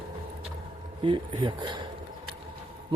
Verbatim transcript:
І як?